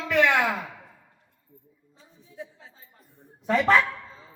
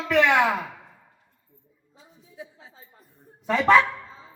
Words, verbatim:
स्वयंपाक